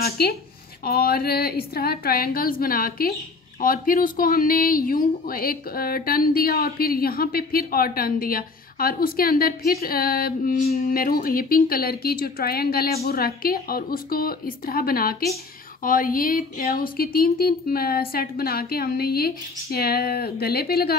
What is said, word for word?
के और इस तरह ट्रायंगल्स बना के और फिर उसको हमने यूं एक टर्न दिया और फिर यहाँ पे फिर और टर्न दिया और उसके अंदर फिर मैरून ये पिंक कलर की जो ट्रायंगल है वो रख के और उसको इस तरह बना के और ये उसकी तीन तीन सेट बना के हमने ये गले पे लगा